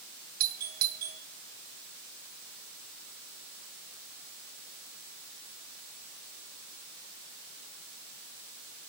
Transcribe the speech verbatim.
(no speech)